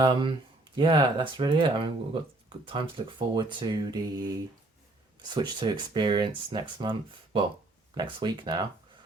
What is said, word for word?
Um, yeah, that's really it. I mean, we've got, got time to look forward to the Switch two experience next month. Well, next week now.